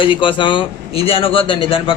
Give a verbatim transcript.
కోసం ఇది అనుకోద్దండి, దాని